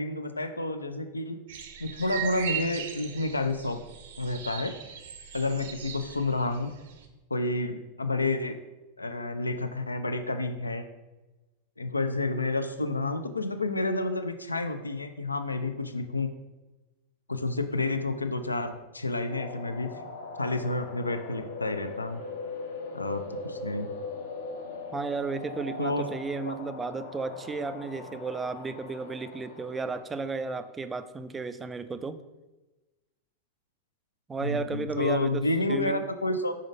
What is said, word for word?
तो बताएँ तो जैसे कि थोड़ा-थोड़ा मुझे लिखने का भी शौक रहता है। अगर मैं किसी को सुन रहा हूँ, कोई अ, बड़े अ, लेखक हैं, बड़े कवि हैं, इनको ऐसे मैं अगर सुन रहा हूँ, तो कुछ ना कुछ मेरे अंदर मतलब इच्छाएँ होती हैं कि हाँ, मैं भी कुछ लिखूँ, कुछ उनसे प्रेरित होके दो चार छह लाइनें ऐसे मैं भी खाली समय में अपने बैठ के लिखता ही रहता हूँ। और तो कुछ नहीं। हाँ यार, वैसे तो लिखना तो तो चाहिए, मतलब आदत तो अच्छी है। आपने जैसे बोला आप भी कभी कभी लिख लेते हो यार, अच्छा लगा यार आपकी बात सुन के वैसा मेरे को तो। और यार कभी हम्म, कभी यार मैं तो तो गेमिंग वगैरह स्विमिंग का कोई शौक